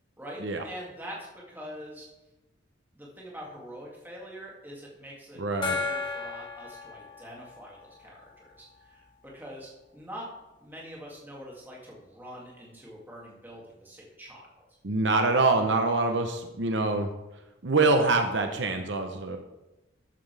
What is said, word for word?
right? Yeah. And that's because the thing about heroic failure is it makes it right. easier for us to identify those characters. Because not many of us know what it's like to run into a burning building to save a child. Not at all. Not a lot of us, you know, will have that chance also.